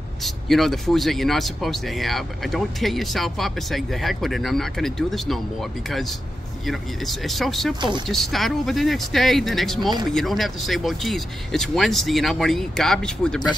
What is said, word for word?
you know, the foods that you're not supposed to have. Don't tear yourself up and say, the heck with it, I'm not going to do this no more, because, you know, it's, it's so simple. Just start over the next day, the next moment. You don't have to say, well, geez, it's Wednesday and I'm going to eat garbage food the rest